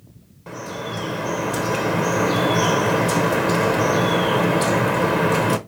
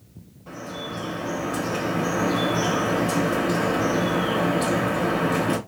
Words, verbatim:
(no speech)